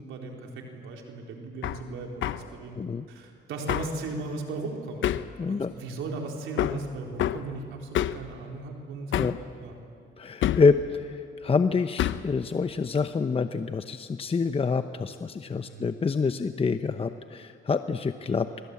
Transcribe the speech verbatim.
bei dem perfekten Beispiel mit der Glühbirne zu bleiben, mhm. dass da was Zählbares bei rumkommt. Und ja. wie soll da was Zählbares bei rumkommen, wenn ich absolut keine Ahnung habe? Und, ja. Ja. Äh, haben dich äh, solche Sachen, meinetwegen, du hast jetzt ein Ziel gehabt, hast was ich hast eine Business-Idee gehabt, hat nicht geklappt,